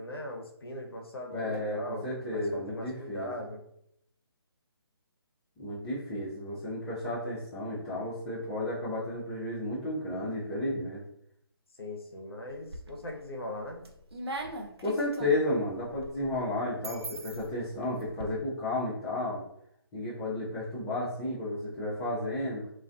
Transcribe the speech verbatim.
né? Uns pinos de processador. É, tal, com certeza, muito difícil. Muito difícil. Você não prestar atenção e tal, você pode acabar tendo um prejuízo muito grande, infelizmente. Sim, sim, mas consegue desenrolar, né? Mano, com certeza, mano, dá pra desenrolar e tal, você presta atenção, tem que fazer com calma e tal. Ninguém pode lhe perturbar assim quando você estiver fazendo.